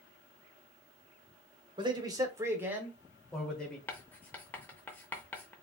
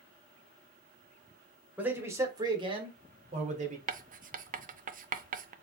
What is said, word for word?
Were they to be set free again, or would they be